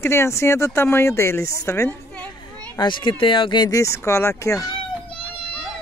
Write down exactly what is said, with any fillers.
Criancinha do tamanho deles, tá vendo? Acho que tem alguém de escola aqui, ó.